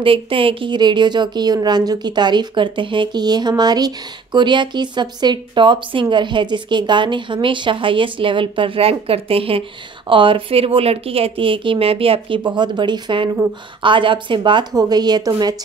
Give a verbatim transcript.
देखते हैं कि रेडियो जॉकी युन रांजू की तारीफ करते हैं कि ये हमारी कोरिया की सबसे टॉप सिंगर है जिसके गाने हमेशा हाईएस्ट लेवल पर रैंक करते हैं। और फिर वो लड़की कहती है कि मैं भी आपकी बहुत बड़ी फ़ैन हूँ, आज आपसे बात हो गई है तो मैं